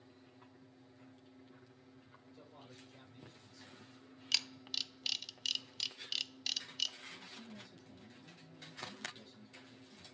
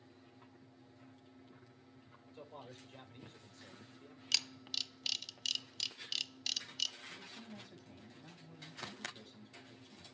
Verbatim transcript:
So far as the Japanese are concerned.